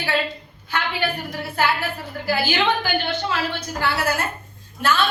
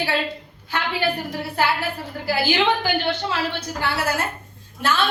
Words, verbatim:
Happiness இருந்திருக்கு, sadness இருந்திருக்கு. இருபத்தஞ்சு வருஷம் அனுபவிச்சது நாங்க தானே. நான்